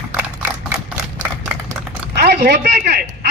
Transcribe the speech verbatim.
आज होतंय काय?